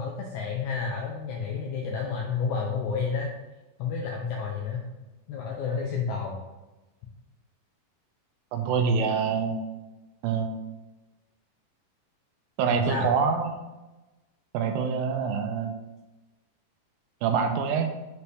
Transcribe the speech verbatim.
ở khách sạn hay là ở nhà nghỉ này kia cho đỡ mệt, ngủ bờ ngủ bụi vậy đó, không biết làm trò gì nữa. Nó bảo tôi nó đi sinh tồn. Còn tôi thì uh, uh, tuần này tôi Sao? có tuần này tôi uh, nhờ bạn tôi ấy